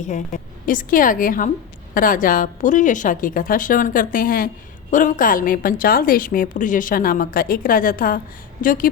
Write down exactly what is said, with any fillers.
है। इसके आगे हम राजा पुरुषोत्तम की कथा श्रवण करते हैं। पूर्व काल में पंचाल देश में पुरुषोत्तम नामक का एक राजा था जो कि